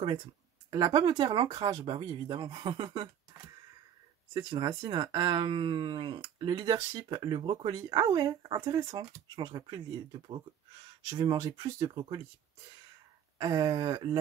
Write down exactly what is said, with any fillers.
Comète. La pomme de terre, l'ancrage. Bah oui, évidemment. C'est une racine. Euh, le leadership, le brocoli. Ah ouais, intéressant. Je mangerai plus de brocoli. Je vais manger plus de brocoli. Euh, la